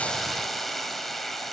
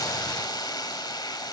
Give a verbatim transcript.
(no speech)